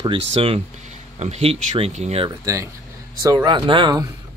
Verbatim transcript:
pretty soon I'm heat shrinking everything. So right now